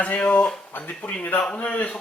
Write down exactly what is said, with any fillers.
안녕하세요, 만디뿌리입니다. 오늘